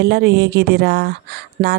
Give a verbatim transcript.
ಎಲ್ಲರೂ ಹೇಗಿದ್ದೀರಾ? ನಾನು